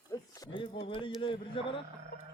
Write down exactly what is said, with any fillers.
Hey, kau boleh gila berjaya mana?